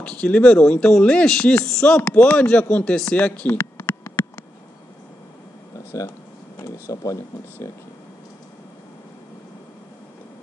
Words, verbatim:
que liberou. Então o L E X só pode acontecer aqui. Tá certo? Ele só pode acontecer aqui.